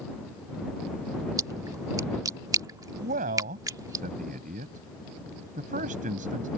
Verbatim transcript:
Well, said the idiot, the first instance